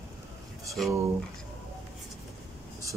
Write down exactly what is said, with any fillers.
So